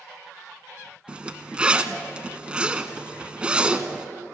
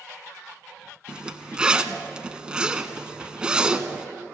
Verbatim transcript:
(no speech)